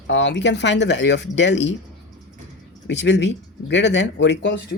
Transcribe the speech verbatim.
uh, we can find the value of del E, which will be greater than or equals to